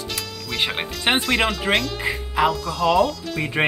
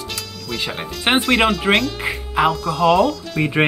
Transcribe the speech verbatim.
We shall let it. Since we don't drink alcohol, we drink